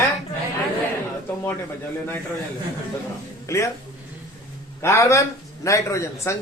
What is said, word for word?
तो मोटे बचा ले नाइट्रोजन ले क्लियर कार्बन नाइट्रोजन